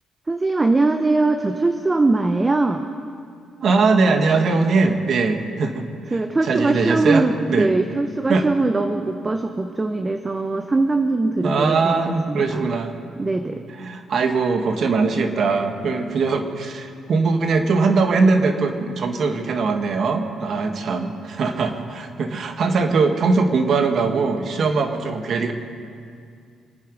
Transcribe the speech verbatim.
선생님, 안녕하세요. 저 철수 엄마예요. 아, 네, 안녕하세요, 형님. 네. 제가 잘 철수가 지내셨어요? 시험을, 네. 네, 철수가 시험을 너무 못 봐서 걱정이 돼서 상담 좀 드리려고 아, 전화드렸습니다. 그러시구나. 네네. 아이고, 걱정이 많으시겠다. 그, 그 녀석 공부 그냥 좀 한다고 했는데 또 점수가 그렇게 나왔네요. 아, 참. 항상 그 평소 공부하는 거하고 시험하고 좀 괴리가